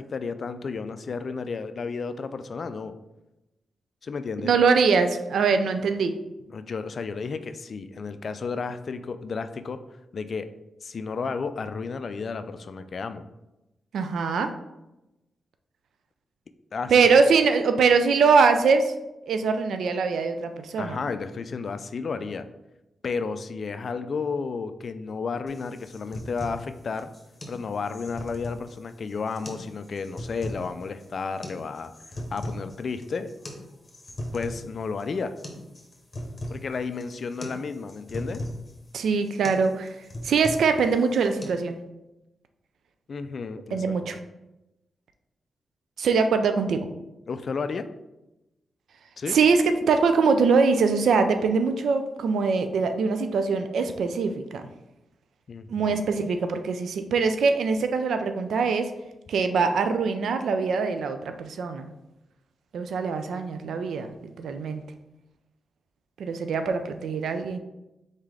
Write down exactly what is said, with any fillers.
afectaría tanto, yo aún así arruinaría la vida de otra persona, no. ¿Sí me entiendes? No lo harías. A ver, no entendí. No, yo, o sea, yo le dije que sí, en el caso drástico, drástico de que si no lo hago, arruina la vida de la persona que amo. Ajá. Así, Pero si, no- pero si lo haces, eso arruinaría la vida de otra persona. ajá, y te estoy diciendo, así lo haría. Pero si es algo que no va a arruinar, que solamente va a afectar, pero no va a arruinar la vida de la persona que yo amo, sino que, no sé, le va a molestar, le va a poner triste, pues no lo haría. Porque la dimensión no es la misma, ¿me entiendes? Sí, claro. Sí, es que depende mucho de la situación. Ujú, Depende mucho. exacto. Estoy de acuerdo contigo. ¿Usted lo haría? ¿Sí? Sí, es que tal cual como tú lo dices, o sea, depende mucho como de, de la- de una situación específica, muy Ujú. específica, porque sí, sí, pero es que en este caso la pregunta es que va a arruinar la vida de la otra persona, o sea, le vas a dañar la vida, literalmente, pero sería para proteger a alguien.